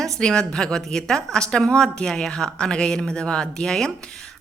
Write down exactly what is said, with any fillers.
శ్రీమద్భగవద్గీత అష్టమో అధ్యాయ అనగా ఎనిమిదవ అధ్యాయం